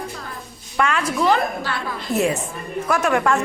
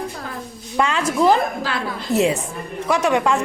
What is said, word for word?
পাঁচ গুণ ইয়েস কত হবে? পাঁচ